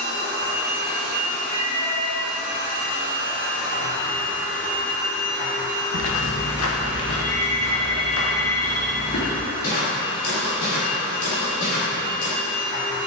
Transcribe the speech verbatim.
(no speech)